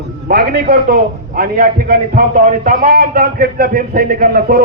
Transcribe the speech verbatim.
मागणी करतो आणि या ठिकाणी थांबतो आणि तमाम जामखेडच्या भीम सैनिकांना